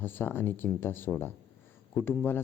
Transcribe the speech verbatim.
हसा आणि चिंता सोडा. कुटुंबाला